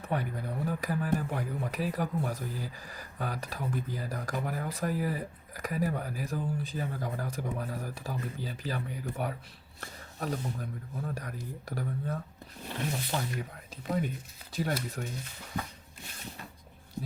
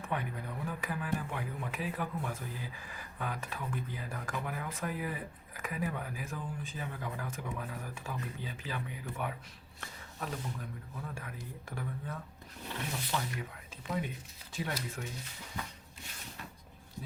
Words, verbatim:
point ဒီပဲနော်နော်ခံမှန်းတဲ့ point ဒီဥမာခဲကောက်ခုမှာဆိုရင်အာone thousand ပီ ပီ အမ် ဒါကာဗွန်ဒိုင်အောက်ဆိုက်ရဲ့အခန်းထဲမှာအနည်းဆုံးရှိရမယ့်ကာဗွန်ဒိုင်အောက်ဆိုက်ပမာဏဆိုone thousand ပီ ပီ အမ် ဖြစ်ရမယ်လို့ပါအဲ့လိုပုံစံမျိုးပေါ့နော်ဒါတွေတော်တော်များများဒီမှာ point လေးပါတယ်ဒီ point တွေကြည့်လိုက်ပြီဆိုရင်